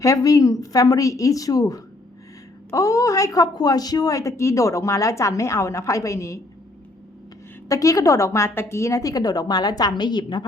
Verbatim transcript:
having family issue โอ้ให้ครอบครัวช่วยตะกี้โดดออกมาแล้วจันไม่เอานะไพ่ใบนี้ตะกี้กระโดดออกมาตะกี้นะที่กระโดดออกมาแล้วจันไม่หยิบนะ